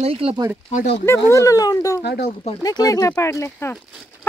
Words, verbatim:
like ला पाड़ आ dog ने बोल लो उंडो आ डॉग पाड़ ने लाइक ला पाड़ ले हां